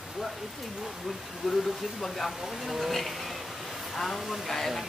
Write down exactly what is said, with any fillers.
Gua itu ibu, gua duduk situ bagi angkot kan nggak naik. Ampun gak enak.